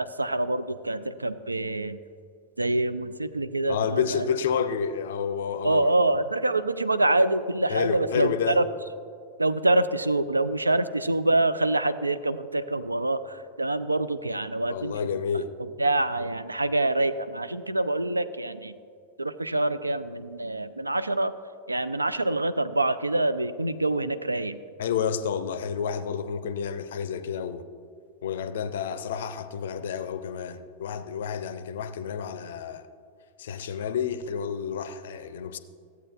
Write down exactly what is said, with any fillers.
الصحراء برضه كانت تركب زي موتوسيكل كده. اه البيتش البيتش واقي او اه اه تركب البيتش بقى عادي كل حاجه. حلو حلو ده. لو بتعرف تسوق، لو مش عارف تسوق بقى خلي حد يركب وتركب وراه. تمام برضه يعني والله جميل وبتاع، يعني حاجه رايقه. عشان كده بقول لك يعني تروح في شهر كام من من عشرة، يعني من عشرة لغايه أربعة كده بيكون الجو هناك رايق. حلو يا اسطى والله. حلو الواحد برضه ممكن يعمل حاجه زي كده. و... والغردقه انت صراحه حاطين في الغردقه قوي قوي كمان. الواحد الواحد يعني كان واحد كان رامي على ساحل شمالي حلو، راح جنوب